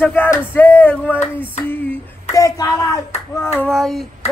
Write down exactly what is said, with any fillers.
Eu quero ser um M C. Que caralho, vamos aí.